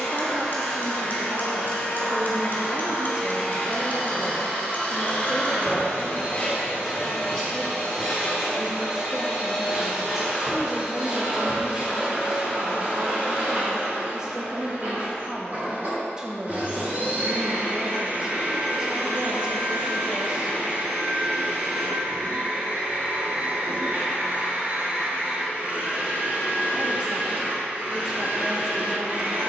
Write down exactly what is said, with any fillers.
start by asking who you are, saying, I am different, but I am real. Not capable, imperfect, but authentic. This is self-compassion. And the journey continues today. Without pretending, stepping into honesty, vulnerability, and creativity. So again, this is Darcy. Exactly. We travel together